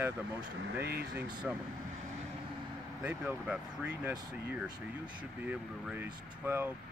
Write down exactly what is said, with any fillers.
Had the most amazing summer. They build about three nests a year, so you should be able to raise twelve